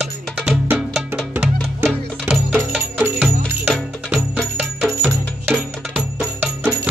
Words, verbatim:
(no speech)